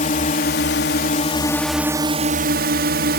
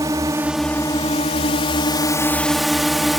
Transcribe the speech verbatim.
(no speech)